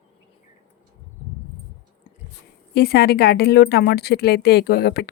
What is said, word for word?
ఈసారి గార్డెన్లో టమాటో చెట్లు అయితే ఎక్కువగా పెట్టు